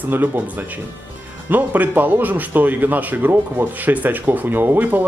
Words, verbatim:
на любом значении. Но предположим, что наш игрок, вот шесть очков у него выпало.